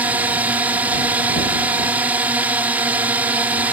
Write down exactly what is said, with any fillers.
(no speech)